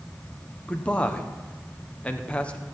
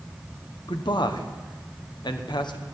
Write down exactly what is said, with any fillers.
Goodbye, and pass